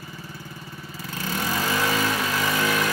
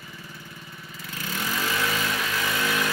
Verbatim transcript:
(no speech)